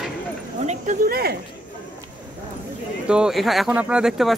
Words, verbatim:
অনেকটা দূরে। তো এখন আপনারা দেখতে পাচ্ছেন